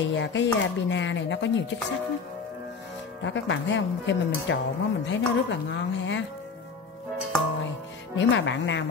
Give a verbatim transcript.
Thì cái bina này nó có nhiều chất sắt đó. Đó các bạn thấy không, khi mà mình trộn á mình thấy nó rất là ngon ha. Rồi nếu mà bạn nào